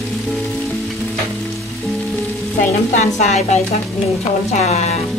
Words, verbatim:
ใส่น้ำตาลทรายไปสักหนึ่งช้อนชา